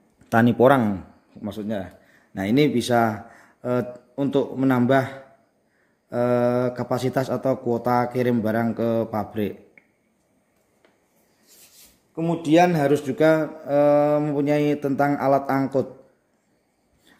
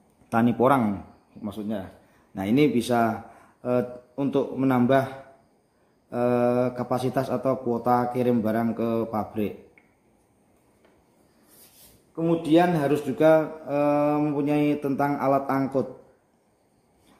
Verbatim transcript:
tani porang maksudnya. Nah ini bisa uh, untuk menambah uh, kapasitas atau kuota kirim barang ke pabrik. Kemudian harus juga uh, mempunyai tentang alat angkut.